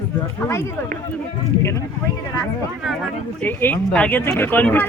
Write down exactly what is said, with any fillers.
আগে থেকে কনফিউজ